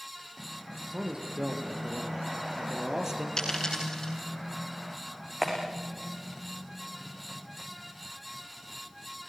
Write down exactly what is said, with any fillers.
Oh, don't. I lost him.